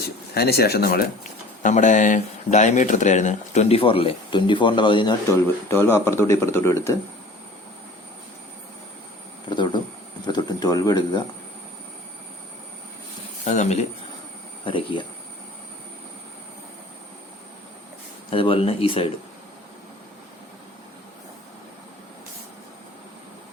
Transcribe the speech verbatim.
അതിനുശേഷം നമ്മൾ നമ്മുടെ ഡയമീറ്റർ എത്രയായിരുന്നു? ട്വന്റി ഫോർ അല്ലേ? ട്വന്റി ഫോറിന്റെ പകുതി ട്വൽവ് ട്വൽവ് അപ്പുറത്തോട്ടും ഇപ്പുറത്തോട്ടും എടുത്ത് ഇപ്പുറത്തോട്ടും ഇപ്പുറത്തോട്ടും ട്വൽവ് എടുക്കുക. അത് തമ്മിൽ വരയ്ക്കുക. അതുപോലെ തന്നെ ഈ സൈഡ്